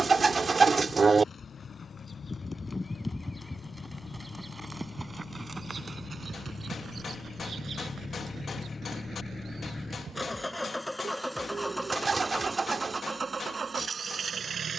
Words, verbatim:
(no speech)